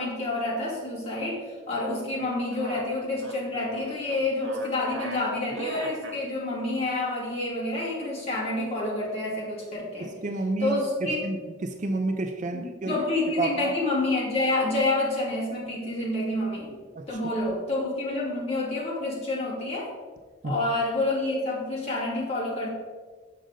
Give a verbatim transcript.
किया हुआ रहता है सुसाइड, और उसकी मम्मी जो रहती है वो क्रिश्चियन रहती है, तो ये जो उसकी दादी पंजाबी रहती है और इसके जो मम्मी है और ये वगैरह ये क्रिश्चियनिटी फॉलो करते हैं ऐसे कुछ करके। किसकी मम्मी? तो उसकी किसकी किसकी मम्मी क्रिश्चियन की जो और उसके प्रीति जिंटा पापा? की मम्मी है, जया जया बच्चन है इसमें प्रीति जिंटा की मम्मी। तो अच्छा। वो लोग, तो उसकी जो मम्मी होती है वो क्रिश्चियन होती है, हाँ। और वो लोग ये सब क्रिश्चियनिटी फॉलो करते